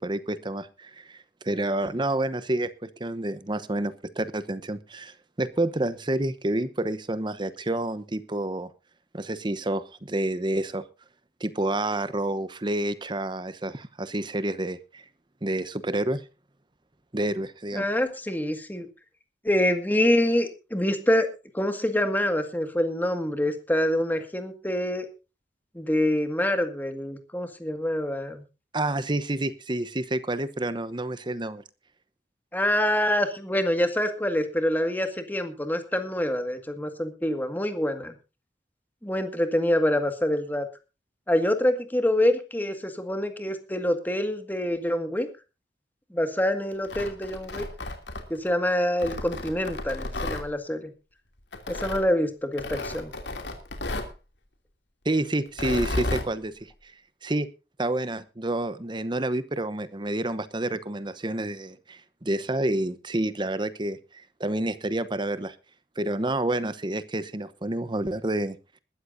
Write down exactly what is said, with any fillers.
por ahí cuesta más. Pero no, bueno, sí, es cuestión de más o menos prestarle atención. Después otras series que vi por ahí son más de acción, tipo, no sé si sos de, de esos, tipo Arrow, Flecha, esas así series de, de superhéroes, de héroes, digamos. Ah, sí, sí. Eh, vi, viste, ¿cómo se llamaba? Se me fue el nombre. Esta de un agente de Marvel, ¿cómo se llamaba? Ah, sí, sí, sí, sí, sí sé cuál es, pero no, no me sé el nombre. Ah, sí, bueno, ya sabes cuál es, pero la vi hace tiempo, no es tan nueva, de hecho es más antigua, muy buena, muy entretenida para pasar el rato. Hay otra que quiero ver que se supone que es del hotel de John Wick, basada en el hotel de John Wick, que se llama El Continental, se llama la serie. Esa no la he visto, que esta acción. Sí, sí, sí, sí sé cuál decís. Sí, está buena. Yo eh, no la vi, pero me, me dieron bastantes recomendaciones de, de esa y sí, la verdad que también estaría para verla. Pero no, bueno, sí, es que si nos ponemos a hablar de,